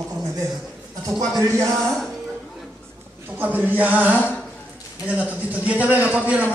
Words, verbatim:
Komethera atukwambiriria tukwambiriria nenya tutithiete wega twambire